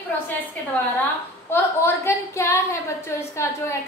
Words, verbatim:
Process के द्वारा। और ऑर्गन क्या है बच्चों इसका, जो